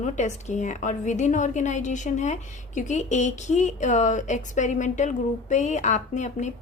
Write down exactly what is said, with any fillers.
दोनों टेस्ट किए हैं। और विद इन ऑर्गेनाइजेशन है क्योंकि एक ही एक्सपेरिमेंटल ग्रुप पे ही आपने अपने